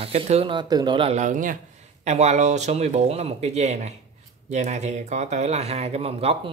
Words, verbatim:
Kích thước nó tương đối là lớn nha. Em qua lô số mười bốn là một cái dè này. Dè này thì có tới là hai cái mầm gốc